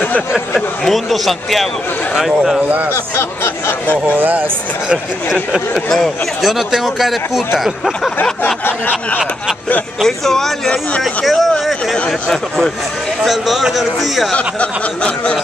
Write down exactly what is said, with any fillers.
Mundo Santiago. Ahí no está. jodas, no jodas. No, yo no tengo cara de puta. No tengo cara de puta. Eso vale ahí, ahí quedó, eh. Salvador García.